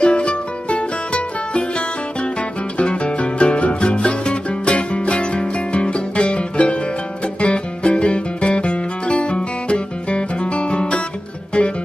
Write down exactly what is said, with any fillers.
(no speech)